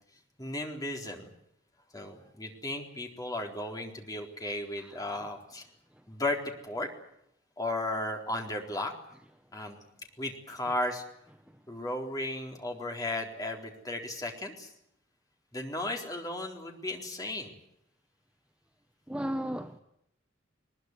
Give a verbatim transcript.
NIMBism. So you think people are going to be okay with uh, vertiport or on their block, um, with cars roaring overhead every thirty seconds? The noise alone would be insane. Well,